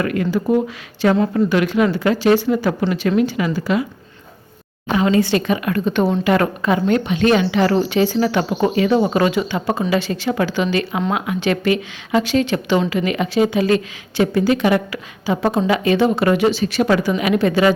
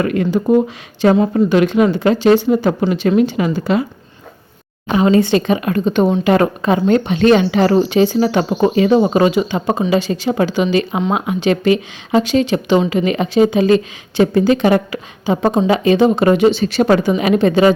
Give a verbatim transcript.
ఎందుకు? క్షమాపణ దొరికినందుక? చేసిన తప్పును క్షమించినందుక? అవని శ్రీకర్ అడుగుతూ ఉంటారు. కర్మే ఫలి అంటారు. చేసిన తప్పుకు ఏదో ఒకరోజు తప్పకుండా శిక్ష పడుతుంది అమ్మ అని చెప్పి అక్షయ్ చెప్తూ ఉంటుంది. అక్షయ్ తల్లి చెప్పింది కరెక్ట్, తప్పకుండా ఏదో ఒకరోజు శిక్ష పడుతుంది అని పెద్దరాజు